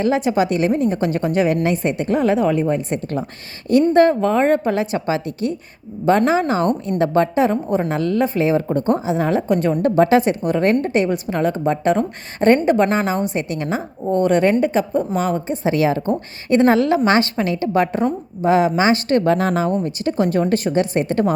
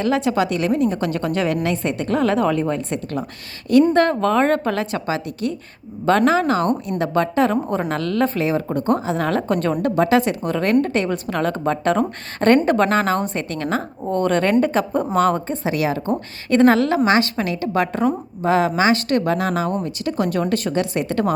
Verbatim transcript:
எல்லா சப்பாத்திலையுமே நீங்கள் கொஞ்சம் கொஞ்சம் வெண்ணெய் சேர்த்துக்கலாம் அல்லது ஆலிவ் ஆயில் சேர்த்துக்கலாம். இந்த வாழைப்பழ சப்பாத்திக்கு பனானாவும் இந்த பட்டரும் ஒரு நல்ல ஃப்ளேவர் கொடுக்கும். அதனால் கொஞ்சோண்டு பட்டர் சேர்த்துக்கணும். ஒரு ரெண்டு டேபிள் ஸ்பூன் அளவுக்கு பட்டரும் ரெண்டு பனானாவும் சேர்த்திங்கன்னா ஒரு ரெண்டு கப்பு மாவுக்கு சரியாக இருக்கும். இது நல்லா மேஷ் பண்ணிவிட்டு பட்டரும் மேஷ்டு பனானாவும் வச்சுட்டு கொஞ்சோண்டு சுகர் சேர்த்துட்டு